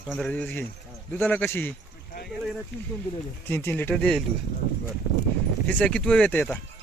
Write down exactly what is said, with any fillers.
पंधरा दिवस घेईन. दुधाला कशी ही? तीन तीन लिटर देईल दूध. बरं हिचं किती वेळ येते आता?